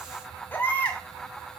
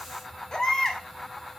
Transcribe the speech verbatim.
(no speech)